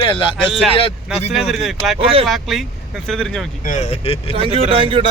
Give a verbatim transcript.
തിരിഞ്ഞു നോക്കി. Thank you thank you